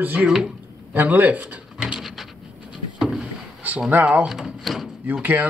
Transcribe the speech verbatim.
you and lift. So now you can